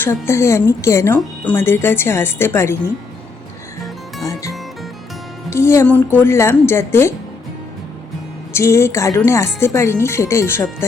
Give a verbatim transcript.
সপ্তাহে আমি কেন তোমাদের কাছে আসতে পারিনি আর কি এমন করলাম যাতে যে কারণে আসতে পারিনি সেটা এই সপ্তাহে